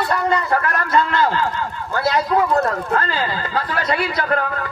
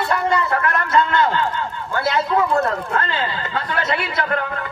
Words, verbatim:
सांगणार सकाराम सांगणार म्हणजे ऐकू बोला आणि मग तुला सगळी चक्र